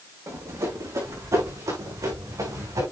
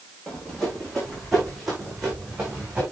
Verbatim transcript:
(no speech)